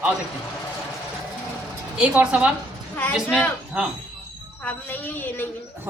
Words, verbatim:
आओ देखते हैं एक और सवाल जिसमें हाँ अब नहीं है, ये नहीं है।